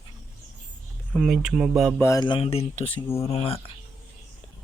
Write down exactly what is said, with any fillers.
Medyo mababa lang din to siguro nga.